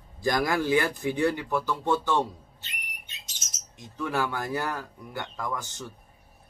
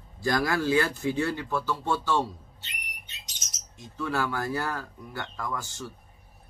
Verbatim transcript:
Jangan lihat video dipotong-potong. Itu namanya enggak tawassut.